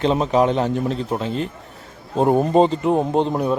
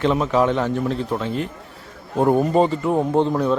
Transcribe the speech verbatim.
கிழமை காலையில் அஞ்சு மணிக்கு தொடங்கி ஒரு ஒம்பது டு ஒம்பது மணி வரை